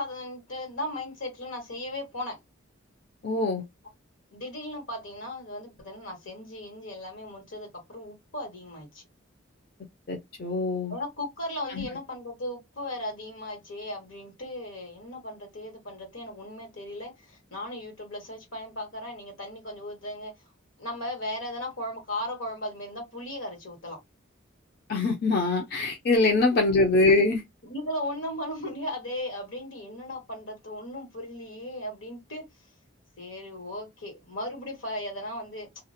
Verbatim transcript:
அதுன்ட்டு தான் மைண்ட் செட்ல நான் செய்யவே போனேன். ஓ! திடீர்னு பார்த்தீங்கன்னா, அது வந்து பார்த்தீங்கன்னா, நான் செஞ்சு கிஞ்சு எல்லாமே முடிச்சதுக்கப்புறம் உப்பு அதிகமாயிடுச்சு. அச்சச்சோ! ஏன்னா குக்கர்ல வந்து என்ன பண்றது? உப்பு வேற அதிகமாச்சே அப்டின்ட்டு என்ன பண்றது? ஏது பண்றது? எனக்கு உண்மையா தெரியல. நானும் YouTubeல சர்ச் பண்ணி பார்க்குறேன். நீங்க தண்ணி கொஞ்சம் ஊத்துங்க. நம்ம வேற எதனா குழம்பு, கார குழம்பு அது மாரி இருந்தா புளிய கரைச்சு ஊத்தலாம். ஆமா. இதுல என்ன பண்றது? இதுல ஒண்ணும் பண்ண முடியாதே அப்டின்ட்டு என்னடா பண்றது? ஒண்ணும் புரியலையே அப்டின்ட்டு சரி ஓகே. மறுபடியும் ஃப எதனா வந்து